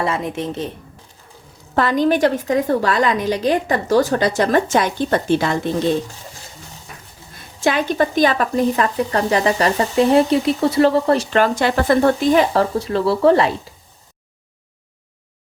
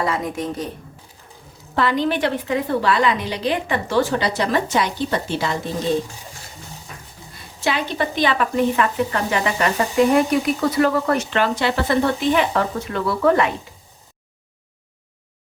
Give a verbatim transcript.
आने देंगे। पानी में जब इस तरह से उबाल आने लगे तब दो छोटा चम्मच चाय की पत्ती डाल देंगे। चाय की पत्ती आप अपने हिसाब से कम ज़्यादा कर सकते हैं, क्योंकि कुछ लोगों को स्ट्रॉन्ग चाय पसंद होती है और कुछ लोगों को लाइट।